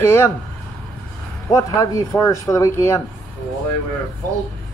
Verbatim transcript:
Again, what have you for us for the weekend? Well, we're full